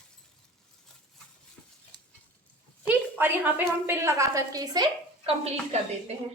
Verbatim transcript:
ठीक, और यहाँ पे हम पिन लगा करके इसे कंप्लीट कर देते हैं।